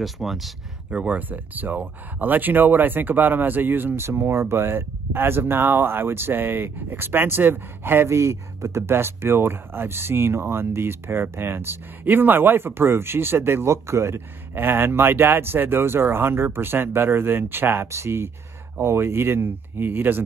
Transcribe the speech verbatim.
just once, they're worth it. So I'll let you know what I think about them as I use them some more. But as of now, I would say expensive, heavy, but the best build I've seen on these pair of pants. Even my wife approved. She said they look good. And my dad said those are one hundred percent better than chaps. He, oh, he didn't, he, he doesn't